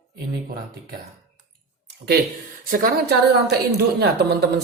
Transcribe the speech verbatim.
Ini kurang tiga. Oke, sekarang cari rantai induknya teman-teman